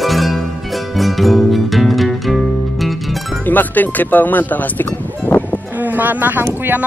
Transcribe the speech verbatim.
Imaqtin qhipawanmanta hastiko. Mana hankuyana